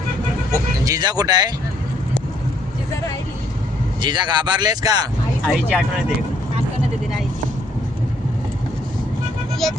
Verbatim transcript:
जिजा कुठं आहे? जिजा राहिली. जिजा घाबरलेस का? आईची आठवण येते. आठवण येते आईची.